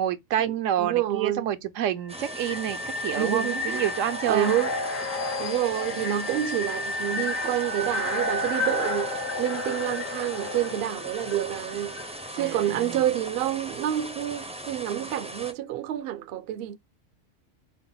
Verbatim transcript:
Ngồi canh đồ Đúng này kia, xong rồi. rồi chụp hình check-in này các kiểu, đúng không? Cũng nhiều chỗ ăn chơi không? Ừ, đúng rồi, thì nó cũng chỉ là đi quanh cái đảo ấy, bạn cứ đi bộ linh tinh lang thang ở trên cái đảo đấy là được à. Chứ còn ăn chơi thì nó nó ngắm cảnh thôi chứ cũng không hẳn có cái gì